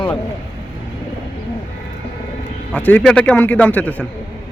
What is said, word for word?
আচ্ছা এই পেয়ারটা কেমন কি দাম চাইতেছেন?